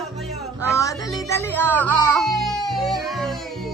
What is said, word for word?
Oh, dali, dali. Oh, oh.